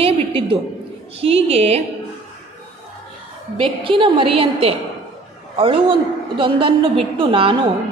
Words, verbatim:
ಬಿಟ್ಟಿದ್ದು. ಹೀಗೆ ಬೆಕ್ಕಿನ ಮರಿಯಂತೆ ಅಳುವುದೊಂದನ್ನು ಬಿಟ್ಟು ನಾನು